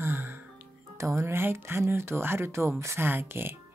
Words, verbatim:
아, 또 오늘 하루도 하루도 무사하게